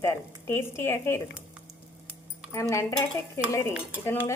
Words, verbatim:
டேஸ்டியாக இருக்கும். நாம் நன்றாக கிளறி இதனுடன்